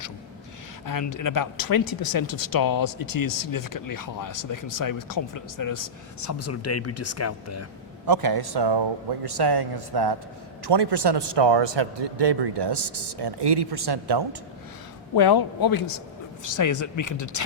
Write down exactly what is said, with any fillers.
And in about twenty percent of stars, it is significantly higher. So they can say with confidence there is some sort of debris disk out there. Okay, so what you're saying is that twenty percent of stars have d debris disks and eighty percent don't? Well, what we can say is that we can detect